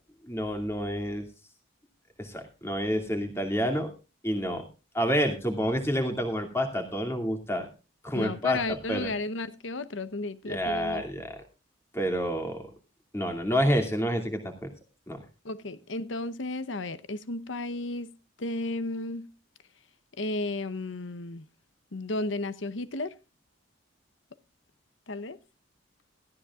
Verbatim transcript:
No, no es. Exacto, no es el italiano y no. A ver, supongo que sí le gusta comer pasta, a todos nos gusta comer No, pero hay pasta, unos pero. lugares más que otros donde hay platillos Ya, más. ya. Pero. No, no, no es ese, no es ese que estás pensando. No. Ok, entonces, a ver, es un país de, mm, eh, mm, donde nació Hitler, tal vez.